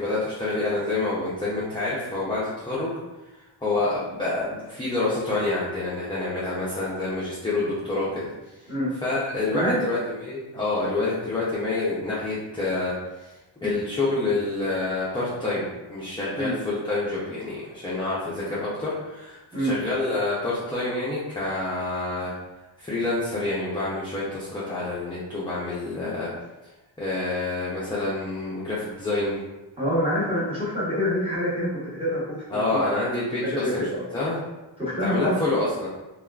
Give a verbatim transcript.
بدأت أشتغل أنا زي ما زي ما أنت عارف. هو بعد التخرج هو بقى في دراسات عليا عندنا إن إحنا نعملها مثلا زي الماجستير والدكتوراه كده. امم. فالواحد تمام. دلوقتي مايل اه الواحد دلوقتي مايل ناحية آه، الشغل البارت تايم، مش شغال امم. فول تايم جوب يعني عشان أعرف أذاكر أكتر. امم. فشغال بارت تايم يعني ك فريلانسر، يعني بعمل شوية تاسكات على النت، وبعمل آه، آه، مثلا جرافيك ديزاين. اه انا عارف، انا شفت قبل كده ليك حاجه كده كنت كاتبها بوست اه، انا ليك، عندي البيج حاجه زي اصلا كده اه. شفتها، شفتها تعملها اه. فولو اصلا.